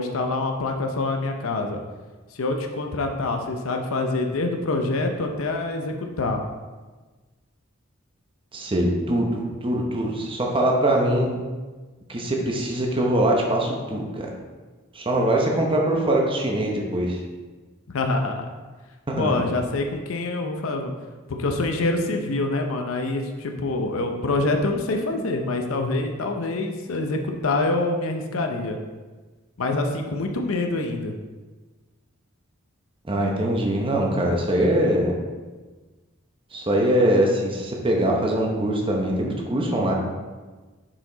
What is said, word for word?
instalar uma placa solar na minha casa. Se eu te contratar, você sabe fazer desde o projeto até executar. Sei, tudo, tudo, tudo. Você só falar pra mim o que você precisa que eu vou lá e te passo tudo, cara. Só não vai você comprar por fora com os chineses depois. Pô, já sei com quem eu falo. Porque eu sou engenheiro civil, né, mano? Aí, tipo, eu, o projeto eu não sei fazer, mas talvez, talvez executar eu me arriscaria. Mas assim, com muito medo ainda. Ah, entendi. Não, cara, isso aí é. Isso aí é assim, se você pegar, fazer um curso também, tem muito curso online.